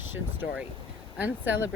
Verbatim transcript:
story. Uncelebrated